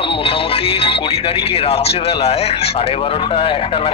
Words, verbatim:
মোটামুটি কুড়ি তারিখে রাত্রেবেলায় সাড়ে বারোটা একটা